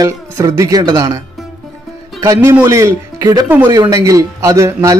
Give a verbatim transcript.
ശ്രദ്ധിക്കേണ്ടതാണ്. കന്നിമൂലയിൽ കിടപ്പ് മുറിയുണ്ടെങ്കിൽ അത് നല്ല